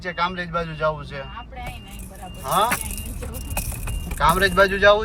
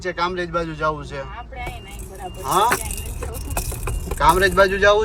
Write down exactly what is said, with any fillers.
છે કામરેજ બાજુ જવું છે. હા કામરેજ બાજુ જવું